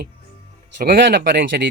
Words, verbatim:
So gagana pa rin siya dito.